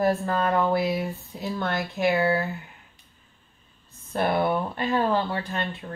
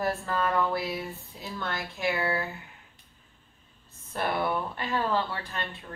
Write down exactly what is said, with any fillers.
was not always in my care, so I had a lot more time to